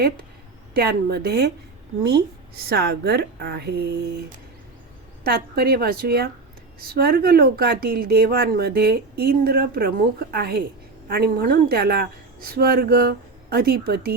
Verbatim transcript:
त्यांमध्ये मी सागर आहे. तात्पर्य वाचूया. स्वर्ग लोकातील देवांमध्ये इंद्र प्रमुख आहे आणि म्हणून त्याला स्वर्ग अधिपती